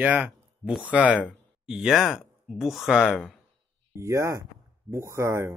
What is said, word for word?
Я бухаю. Я бухаю. Я бухаю.